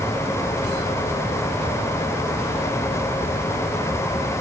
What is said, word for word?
(no speech)